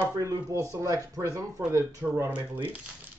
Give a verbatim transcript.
Joffrey Lupul Select Prism for the Toronto Maple Leafs.